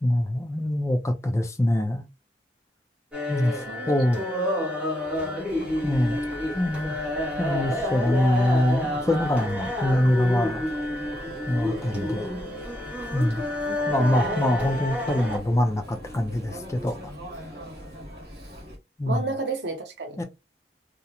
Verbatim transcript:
うん、多かったですね。うん、そう、ええ、うん、そうですよね。そういうのが、あの、南側のあたりで、うん、まあまあまあ、本当にパリのど真ん中って感じですけど、うん、真ん中ですね、確かに。え